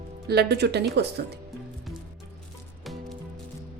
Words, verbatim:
లడ్డు చుట్టనికి వస్తుంది.